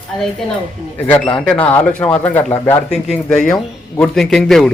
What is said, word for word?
అదైతే నా ఒపీనియన్. గట్లా అంటే నా ఆలోచన మాత్రం గట్లా. బ్యాడ్ థింకింగ్ దెయ్యం, గుడ్ థింకింగ్ దేవుడు.